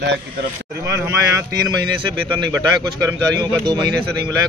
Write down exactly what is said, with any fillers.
की तरफ से श्रीमान हमारे यहाँ तीन महीने से वेतन नहीं बटा है, कुछ कर्मचारियों का दो महीने से नहीं मिला है।